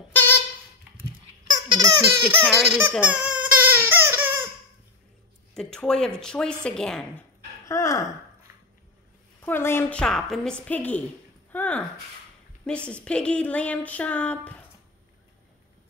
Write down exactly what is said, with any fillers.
This Mister Carrot is the, the toy of choice again. Huh. Poor Lamb Chop and Miss Piggy. Huh. Missus Piggy, Lamb Chop,